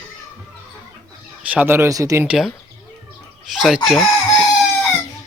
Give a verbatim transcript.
সাদা রয়েছে তিনটা, চারটা।